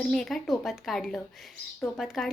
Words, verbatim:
तर मी एका टोपात काढलं टोपात काढलं